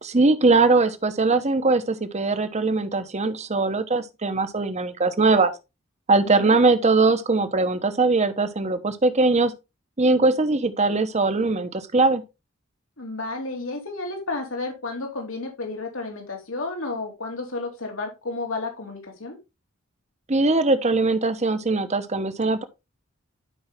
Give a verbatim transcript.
Sí, claro, espacia las encuestas y pide retroalimentación solo tras temas o dinámicas nuevas. Alterna métodos como preguntas abiertas en grupos pequeños y encuestas digitales solo en momentos clave. Vale, ¿y hay señales para saber cuándo conviene pedir retroalimentación o cuándo solo observar cómo va la comunicación? Pide retroalimentación si notas cambios en la